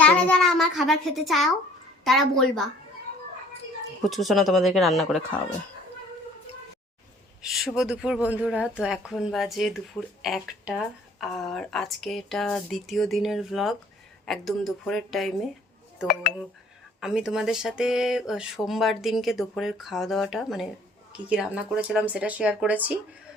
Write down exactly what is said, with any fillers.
যারা যারা আমার খাবার খেতে চাও তারা বলবা, পুচকু সোনা তোমাদেরকে রান্না করে খাওয়াবে। শুভ দুপুর বন্ধুরা, তো এখন বাজে দুপুর একটা, আর আজকে এটা দ্বিতীয় দিনের ব্লগ, একদম দুপুরের টাইমে। তো আমি তোমাদের সাথে সোমবার দিনকে দুপুরের খাওয়া দাওয়াটা মানে কী কী রান্না করেছিলাম সেটা শেয়ার করেছি,